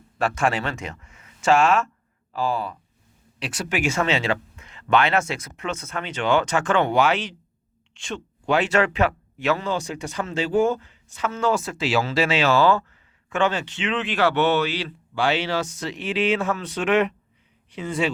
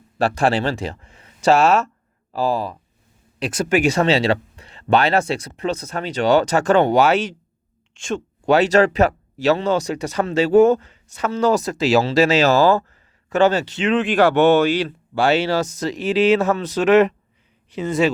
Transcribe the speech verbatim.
나타내면 돼요. 자, 어, x 빼기 삼이 아니라 마이너스 x 플러스 삼이죠. 자, 그럼 y축, y절편 영 넣었을 때 삼 되고 삼 넣었을 때 영 되네요. 그러면 기울기가 뭐인 마이너스 일인 함수를 흰색